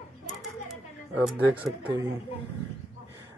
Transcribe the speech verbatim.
आप देख सकते हैं